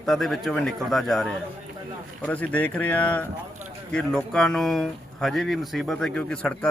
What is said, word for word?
ਦੇ ਵਿੱਚੋਂ ਵੀ ਨਿਕਲਦਾ ਜਾ ਰਿਹਾ ਹੈ। ਔਰ ਅਸੀਂ ਦੇਖ ਰਹੇ ਹਾਂ ਕਿ ਲੋਕਾਂ ਨੂੰ ਹਜੇ ਵੀ ਮੁਸੀਬਤ ਹੈ, ਕਿਉਂਕਿ ਸੜਕਾਂ